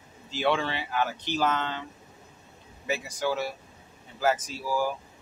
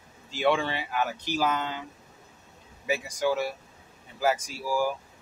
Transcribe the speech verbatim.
deodorant out of key lime, baking soda, and black seed oil.